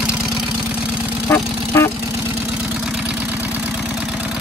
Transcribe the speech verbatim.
(no speech)